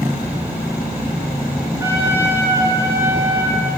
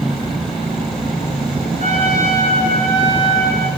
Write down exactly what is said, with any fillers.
(no speech)